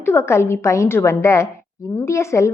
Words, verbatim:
மருத்துவ கல்வி பயின்று வந்த இந்திய செல்வ